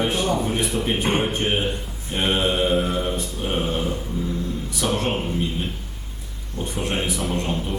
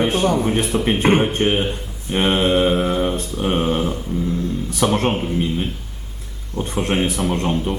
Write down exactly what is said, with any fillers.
dwudziestopięciolecie e, e, samorządu gminy, utworzenie samorządów.